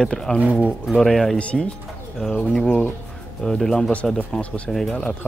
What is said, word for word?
Être à nouveau lauréat ici, euh, au niveau euh, de l'ambassade de France au Sénégal. À